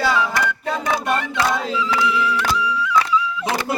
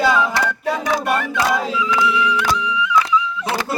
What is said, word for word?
হাত কেন বান্ধাইলি